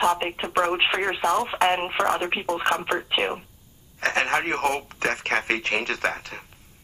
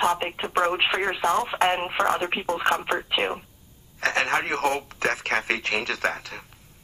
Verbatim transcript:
topic to broach for yourself and for other people's comfort too. And how do you hope Deaf Cafe changes that?